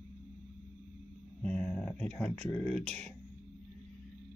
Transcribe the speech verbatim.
Yeah, eight hundred.